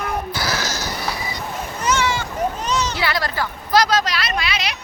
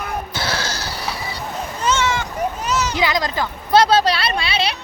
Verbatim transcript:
இது ஆள வரட்டும். போ போ யாருமா யாரு